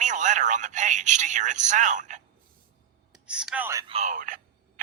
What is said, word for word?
letter on the page to hear its sound. Spell it mode.